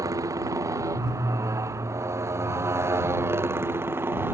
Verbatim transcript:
(no speech)